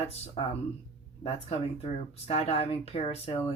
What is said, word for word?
That's um, that's coming through. Skydiving, parasailing.